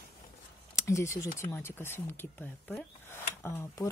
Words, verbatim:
Здесь уже тематика свинки Пеппы. По